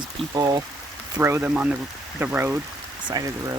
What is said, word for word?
people throw them on the, the road, side of the road.